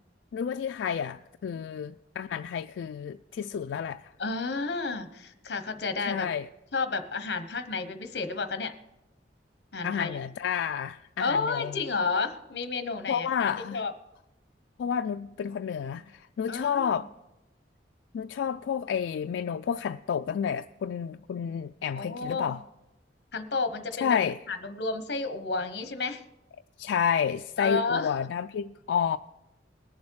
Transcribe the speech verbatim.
นึกว่าที่ไทยอ่ะคืออาหารไทยคือที่สุดแล้วแหละเออค่ะเข้าใจได้ใช่แบบชอบแบบอาหารภาคไหนเป็นพิเศษหรือเปล่าคะเนี่ยอาหารอาหารไทยเนี่ยเหนือจ้าโอ้อาหารเหนือยจริงเหรอมีเมนูไหนอะเพราะว่าคะที่ชอบเพราะว่านุชเป็นคนเหนือนุชอ๋อชอบนุชชอบพวกไอเมนูพวกขันโตกตั้งแต่คุณคุณแอมอ๋เคยกินหรือเปล่าอขันโตกมันจะเป็นใช่ แบบอาหารรวมๆไส้อั่วอย่างนี้ใช่ไหมใช่ไส้อั่วเออน้ำพริกอ่อง